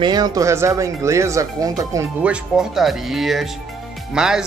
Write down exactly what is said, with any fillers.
O Reserva Inglesa conta com duas portarias, mais